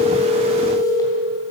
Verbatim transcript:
(no speech)